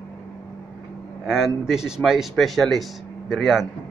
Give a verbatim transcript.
And this is my specialist, Durian.